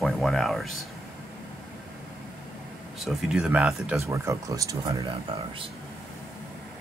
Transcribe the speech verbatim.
point one hours. So if you do the math, it does work out close to one hundred amp hours.